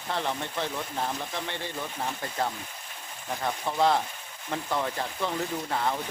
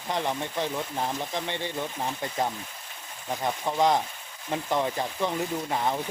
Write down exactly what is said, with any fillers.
ถ้าเราไม่ค่อยรดน้ำแล้วก็ไม่ได้รดน้ำประจำนะครับเพราะว่ามันต่อจากช่วงฤดูหนาว